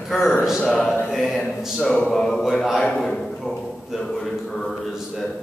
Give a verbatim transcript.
occurs, uh, and so uh, what I would hope that would occur is that